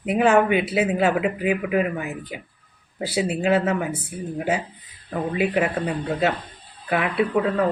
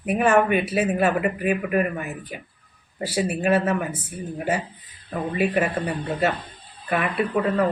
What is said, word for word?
നിങ്ങൾ ആ വീട്ടിൽ നിങ്ങൾ അവരുടെ പ്രിയപ്പെട്ടവരുമായിരിക്കാം. പക്ഷെ നിങ്ങളെന്ന മനസ്സിൽ നിങ്ങളുടെ ഉള്ളിൽ കിടക്കുന്ന മൃഗം കാട്ടിക്കൂട്ടുന്ന